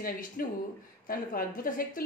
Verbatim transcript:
విష్ణువు తనకు అద్భుత శక్తులు